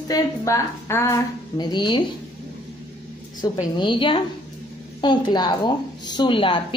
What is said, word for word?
Usted va a medir su peinilla, un clavo, su lápiz.